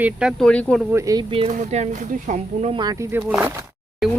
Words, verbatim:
বেডটা তৈরি করব। এই বেডের মধ্যে আমি কিন্তু সম্পূর্ণ মাটি দেব না, এগুলো